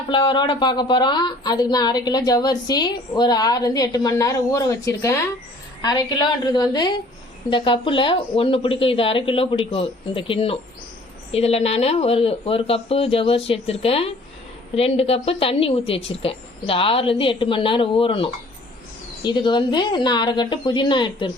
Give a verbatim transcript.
ஃப்ளவரோட பார்க்க போகிறோம். அதுக்கு நான் அரை கிலோ ஜவ்வரிசி ஒரு ஆறுலேருந்து எட்டு மணி நேரம் ஊற வச்சுருக்கேன். அரை கிலோன்றது வந்து இந்த கப்பில் ஒன்று பிடிக்கும், இது அரை கிலோ பிடிக்கும் இந்த கிண்ணம். இதில் நான் ஒரு ஒரு கப்பு ஜவ்வரிசி எடுத்திருக்கேன், ரெண்டு கப்பு தண்ணி ஊற்றி வச்சுருக்கேன். இது ஆறுலேருந்து எட்டு மணி நேரம் ஊறணும். இதுக்கு வந்து நான் அரை கட்டு புதினா எடுத்துருக்கேன்.